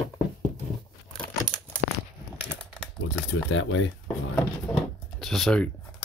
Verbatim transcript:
We'll just do it that way. Just so